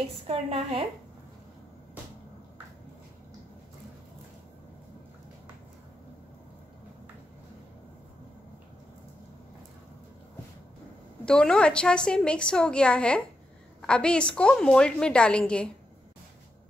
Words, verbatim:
Mix करना है। दोनों अच्छा से मिक्स हो गया है। अभी इसको मोल्ड में डालेंगे।